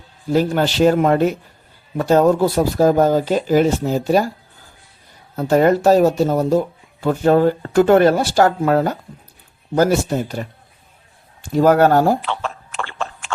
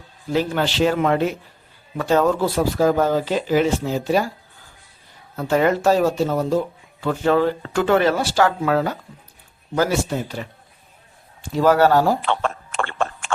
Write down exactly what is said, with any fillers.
ಲಿಂಕ್ನ ಶೇರ್ ಮಾಡಿ ಮತ್ತು ಅವ್ರಿಗೂ ಸಬ್ಸ್ಕ್ರೈಬ್ ಆಗೋಕ್ಕೆ ಹೇಳಿ ಸ್ನೇಹಿತರೆ ಅಂತ ಹೇಳ್ತಾ ಇವತ್ತಿನ ಒಂದು ಟ್ಯುಟೋರಿಯಲ್ನ ಸ್ಟಾರ್ಟ್ ಮಾಡೋಣ ಬನ್ನಿ ಸ್ನೇಹಿತರೆ. ಇವಾಗ ನಾನು